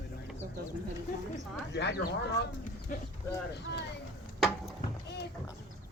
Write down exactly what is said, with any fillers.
You had your arm up?